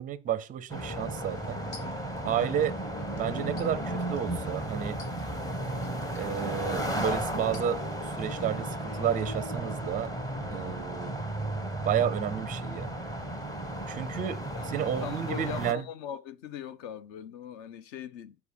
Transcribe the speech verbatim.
Ölmek başlı başına bir şans zaten. Aile bence ne kadar kötü de olsa hani e, böyle bazı süreçlerde sıkıntılar yaşasanız da e, bayağı önemli bir şey ya. Çünkü seni olduğun gibi Yanmama bilen muhabbeti de yok abi. Böyle, hani şey değil.